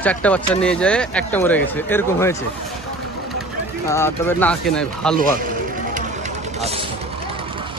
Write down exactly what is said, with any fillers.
চারটা বাচ্চা নিয়ে যায় একটা মরে গেছে, এরকম হয়েছে। তবে না কেনাই ভালো আর কি। আচ্ছা